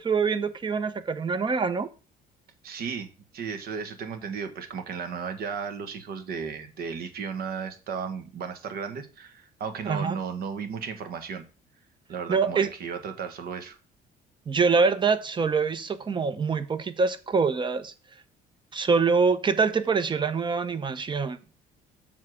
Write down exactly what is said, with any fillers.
estuve viendo que iban a sacar una nueva, ¿no? Sí, sí, eso, eso tengo entendido. Pues como que en la nueva ya los hijos de, de Él y Fiona estaban, van a estar grandes, aunque no, Ajá. no, no vi mucha información. La verdad, No, como de es, que iba a tratar solo eso. yo la verdad solo he visto como muy poquitas cosas. Solo, ¿qué tal te pareció la nueva animación?